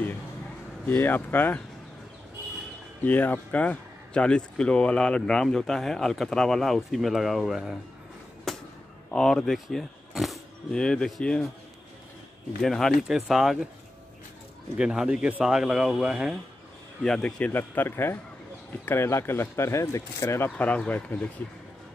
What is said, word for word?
ये आपका ये आपका चालीस किलो वाला ड्राम जो होता है अलकतरा वाला, उसी में लगा हुआ है। और देखिए ये देखिए गेनहारी के साग गेनहारी के साग लगा हुआ है। या देखिए लत्तर है, करेला का लत्तर है। देखिए करेला फरा हुआ है इसमें, देखिए